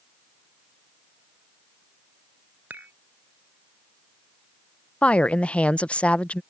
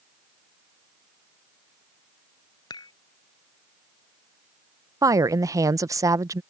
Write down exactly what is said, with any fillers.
Fire in the hands of savage